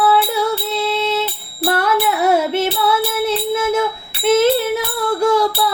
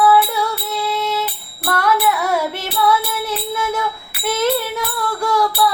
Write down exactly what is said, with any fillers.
ಹಾಡುವೆ ಮಾನ ಅಭಿಮಾನ ನಿನ್ನದು ವೇಣುಗೋಪಾಲ.